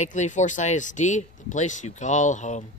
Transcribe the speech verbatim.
Akeley Force I S D, the place you call home.